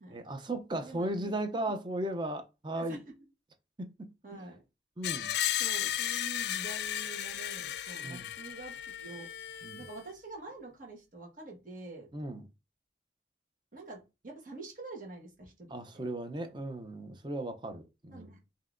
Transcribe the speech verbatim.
え、はい。あ、そっか、そういうでも、時代か、そういえば。はい。はい。うん。そう、そういう時代がね、そう、マッうん。チングアプリを、なんかうん。私が前の彼氏と別れて、うん。なんかやっぱ寂しくなるじゃないですか、一人っあ、それて。はね、うん。それはわかる。うなんで、ん。